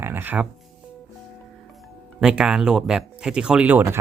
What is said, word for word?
นะครับในการโหลดแบบ Tactical Reload นะครับ